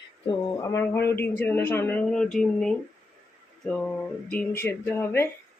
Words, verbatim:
তো আমার ঘরেও ডিম ছিল না, সামনের ঘরেও ডিম নেই, তো ডিম সেদ্ধ হবে।